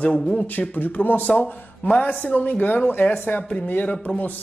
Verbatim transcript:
algum tipo de promoção, mas se não me engano essa é a primeira promoção